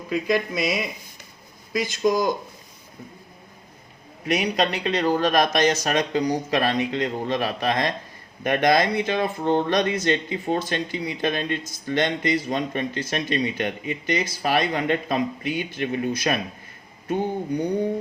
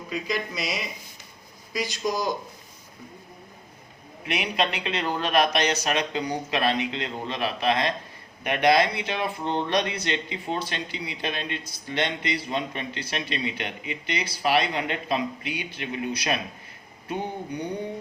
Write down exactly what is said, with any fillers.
Cricket में pitch को plane करने के लिए रोलर आता है या सड़क पे मूव कराने के लिए रोलर आता है। The diameter of roller is eighty-four centimetre and its length is one hundred twenty centimetre. It takes five hundred complete revolution to move